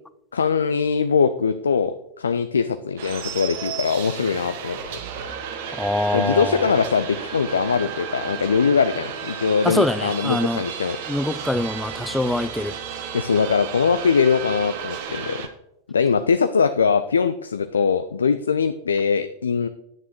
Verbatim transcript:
簡易防空と簡易偵察みたいなことができるから面白いなと思って。あ自動車からさ、デッキポイント余るというか、なんか余裕があるじゃない。あ、そうだね。あの、無国家でもまあ多少はいける。そうだからこの枠入れようかなと思って。だ今、偵察枠はピョンプすると、ドイツ民兵 in